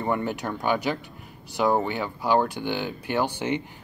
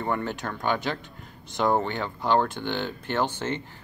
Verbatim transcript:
one midterm project. So we have power to the P L C.